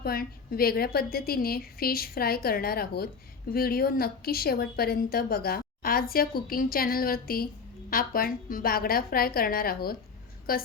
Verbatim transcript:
आपण वेगळ्या पद्धतीने फिश फ्राय करणार आहोत। व्हिडिओ नक्की शेवटपर्यंत बघा। आज या कुकिंग चॅनलवरती आपण बागडा फ्राय करणार आहोत। कस